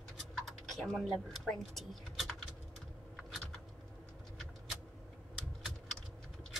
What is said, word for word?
Okay, I'm on level twenty.